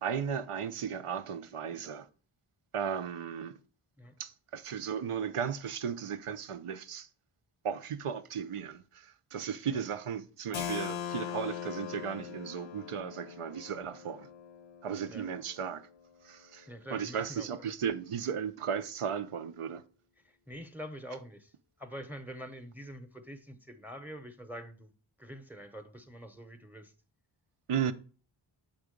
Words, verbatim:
eine einzige Art und Weise, ähm, für so nur eine ganz bestimmte Sequenz von Lifts auch hyperoptimieren, dass wir viele Sachen, zum Beispiel viele Powerlifter sind ja gar nicht in so guter, sag ich mal, visueller Form, aber sind ja. immens stark. Ja, und ich weiß nicht, ob ich den visuellen Preis zahlen wollen würde. Nee, ich glaube ich auch nicht. Aber ich meine, wenn man in diesem hypothetischen Szenario, würde ich mal sagen, du gewinnst den einfach, du bist immer noch so, wie du bist. Mhm.